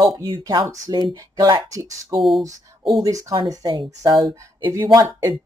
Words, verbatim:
help you, counselling, galactic schools, all this kind of thing. So if you want a